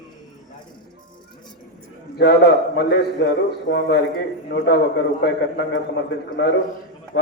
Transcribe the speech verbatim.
జాల మల్లేష్ గారు స్వామివారికి నూట ఒక్క రూపాయి కట్నంగా సమర్పించుకున్నారు.